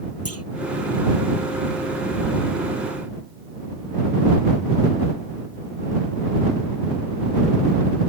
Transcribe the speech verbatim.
(no speech)